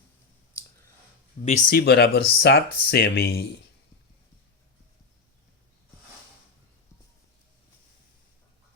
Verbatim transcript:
BC બરાબર સાત semi.